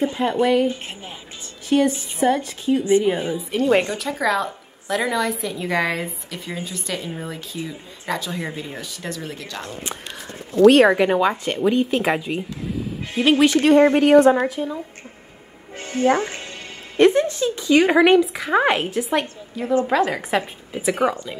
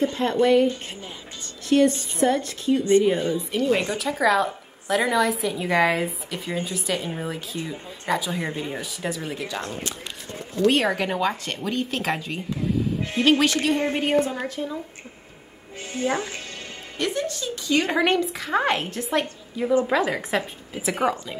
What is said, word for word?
the Petway. Connect. She has such cute videos. Anyway, go check her out. Let her know I sent you guys if you're interested in really cute natural hair videos. She does a really good job. We are gonna watch it. What do you think, Audrey? You think we should do hair videos on our channel? Yeah? Isn't she cute? Her name's Kai, just like your little brother, except it's a girl named